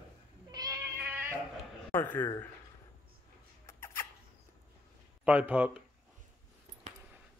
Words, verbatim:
Parker. Bye, pup.